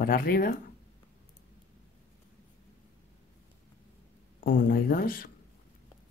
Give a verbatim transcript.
para arriba, uno y dos,